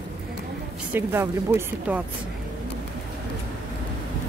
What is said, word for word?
Всегда, в любой ситуации.